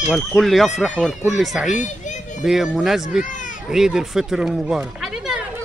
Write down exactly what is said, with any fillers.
والكل يفرح والكل سعيد بمناسبة عيد الفطر المبارك.